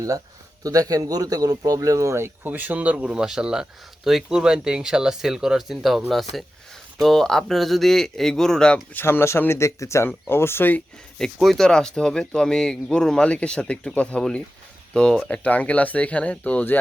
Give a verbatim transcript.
তো দেখেন গরুতে কোনো প্রবলেমও নাই, খুবই সুন্দর গরু মাশাআল্লাহ। তো এই কুরবানিতে ইনশাআল্লাহ সেল করার চিন্তা ভাবনা আছে। তো আপনারা যদি এই গরুটা সামনাসামনি দেখতে চান অবশ্যই এই কৈতরা আসতে হবে। তো আমি গরুর মালিকের সাথে একটু কথা বলি। তো একটা আঙ্কেল আছে এখানে, তো যে